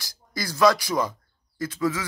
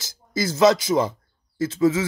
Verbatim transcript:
is virtual. It produces